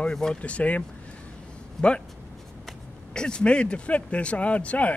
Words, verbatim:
About the same, but it's made to fit this odd size.